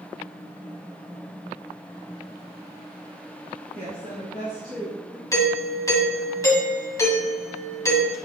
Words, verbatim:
Yes, and that's two.